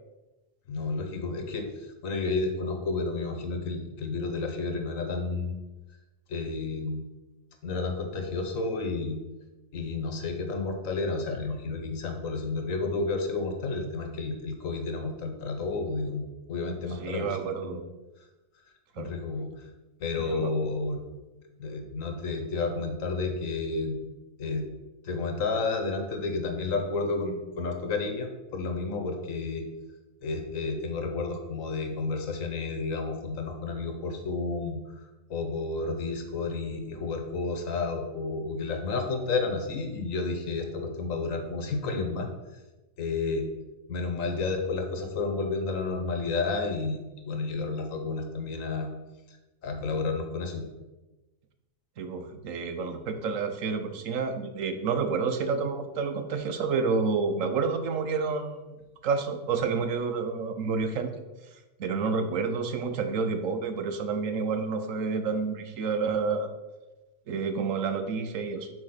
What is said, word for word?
No, lógico. Es que, bueno, yo ahí desconozco, pero me imagino que el, que el virus de la fiebre no era tan, eh, no era tan contagioso y, y no sé qué tan mortal era. O sea, me imagino que quizás en población de riesgo tuvo que haber sido mortal. El tema es que el, el COVID era mortal para todos, digamos. Obviamente más para Sí, me nosotros, acuerdo. Claro. pero, Sí, no me acuerdo. pero eh, no te, te iba a comentar de que eh, te comentaba delante de que también la recuerdo con, con harto cariño, por lo mismo, porque eh, eh, tengo recuerdos como de conversaciones, digamos, juntarnos con amigos por Zoom o por Discord y, y jugar cosas, o, o que las nuevas juntas eran así, y yo dije, esta cuestión va a durar como cinco años más. Eh, Menos mal, ya después las cosas fueron volviendo a la normalidad y, y bueno, llegaron las vacunas también a, a colaborarnos con eso. Sí, pues, eh, con respecto a la fiebre porcina, eh, no recuerdo si era tan mortal o contagiosa, pero me acuerdo que murieron casos, o sea, que murió, murió gente, pero no recuerdo si mucha, creo que poca, y por eso también igual no fue tan rígida la, eh, como la noticia y eso.